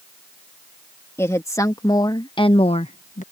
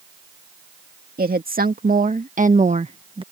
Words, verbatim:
It had sunk more and more.